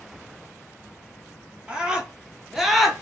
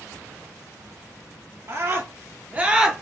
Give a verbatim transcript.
(no speech)